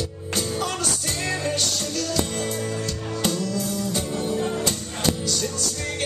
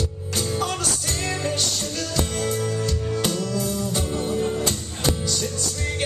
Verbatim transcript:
Understand me, sugar. Since we